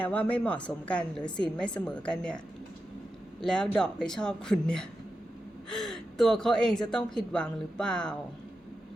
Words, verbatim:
แต่ว่าไม่เหมาะสมกันหรือศีลไม่เสมอกันเนี่ยแล้วเดาะไปชอบคุณเนี่ยตัวเขาเองจะต้องผิดหวังหรือเปล่า